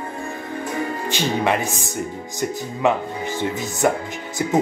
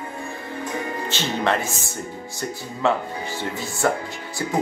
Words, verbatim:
Qui m'a laissé cette image, ce visage, c'est pour